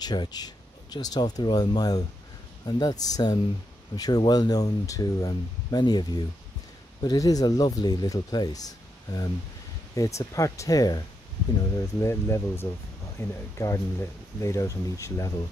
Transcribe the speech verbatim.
church just off the Royal Mile, and that's um, I'm sure well known to um, many of you, but it is a lovely little place. Um, it's a parterre, you know, there's le levels of in a garden laid out on each level,